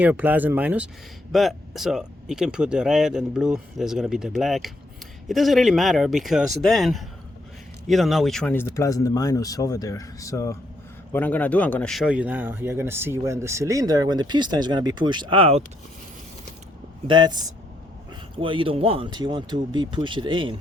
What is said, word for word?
here, plus and minus. But so you can put the red and the blue, there's going to be the black. It doesn't really matter because then you don't know which one is the plus and the minus over there. So what I'm going to do, I'm going to show you now. You're going to see when the cylinder, when the piston is going to be pushed out, that's what you don't want. You want to be pushed in.